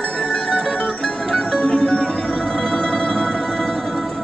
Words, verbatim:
(no speech)